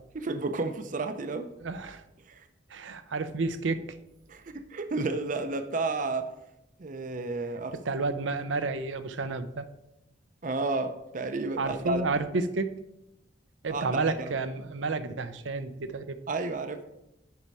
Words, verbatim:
بحب أكون في صراحة لو. عارف بيس كيك؟ لا لا، ده بتاع إيه، بتاع أرسنال. الواد م- مرعي ابو شنب ده. اه تقريبا عارفه؟ أعتقد. عارف بيس كيك؟ بتاع أعتقد ملك، آه. ملك دهشان دي تقريبا. أيوه عارف.